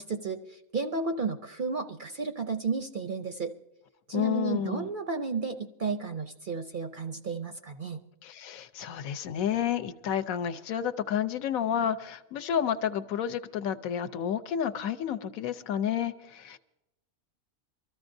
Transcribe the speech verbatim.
しつつ、現場ごとの工夫も活かせる形にしているんです。うちなみに、どんん。な場面で一体感の必要性を感じていますかね？そうですね。一体感が必要だと感じるのは、部署をまたぐプロジェクトだったり、あと大きな会議の時ですかね。